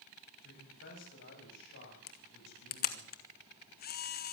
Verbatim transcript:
to confess that I was shocked.